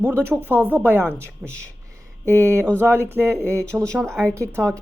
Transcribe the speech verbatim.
Burada çok fazla bayan çıkmış. Ee, özellikle e, çalışan erkek takip